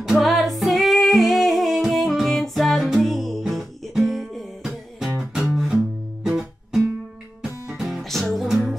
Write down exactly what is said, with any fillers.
what is singing inside of me. I show them